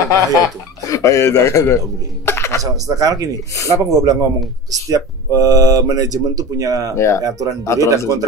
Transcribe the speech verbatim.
bahaya itu. Oh iya, jangan. Enggak boleh. Nah, sekarang gini, kenapa gua bilang ngomong setiap uh, manajemen tuh punya ya, aturan diri dan kontrak